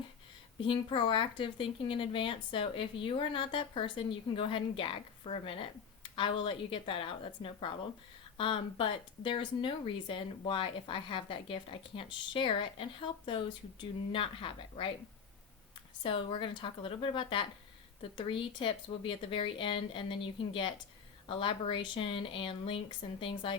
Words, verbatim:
being proactive, thinking in advance. So if you are not that person, you can go ahead and gag for a minute. I will let you get that out. That's no problem. Um, but there's no reason why if I have that gift, I can't share it and help those who do not have it, right? So we're going to talk a little bit about that. The three tips will be at the very end, and then you can get elaboration and links and things like